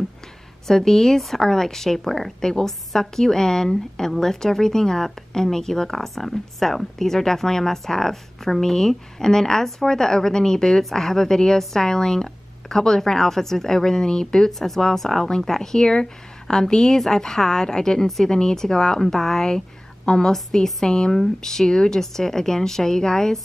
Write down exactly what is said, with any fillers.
So these are like shapewear. They will suck you in and lift everything up and make you look awesome. So these are definitely a must-have for me. And then as for the over-the-knee boots, I have a video styling a couple different outfits with over-the-knee boots as well, so I'll link that here. Um, these I've had, I didn't see the need to go out and buy almost the same shoe just to, again, show you guys.